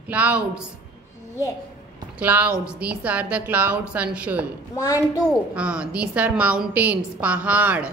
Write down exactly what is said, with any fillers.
Clouds. Yes. Clouds. These are the clouds, Anshul. One, two. Ah, these are mountains, pahad.